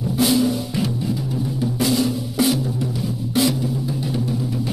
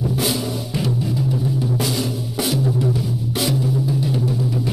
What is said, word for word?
(no speech)